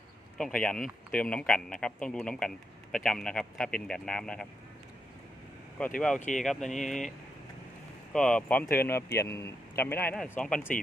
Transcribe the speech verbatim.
ต้องขยันเติมน้ำกันนะครับต้องดูน้ำกันประจำนะครับถ้าเป็นแบบน้ำนะครับก็ถือว่าโอเคครับตอนนี้ก็พร้อมเทิร์นมาเปลี่ยนจำไม่ได้นะสองพันสี่